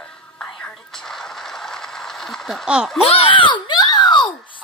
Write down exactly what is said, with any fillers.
I heard it too. What the? Oh no! No!